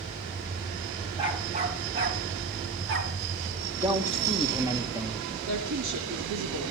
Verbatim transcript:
Don't feed him anything. Their kinship is visible.